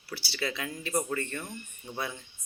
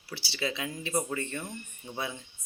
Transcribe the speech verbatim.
பிடிச்சிருக்கா? கண்டிப்பாக பிடிக்கும். இங்கே பாருங்கள்.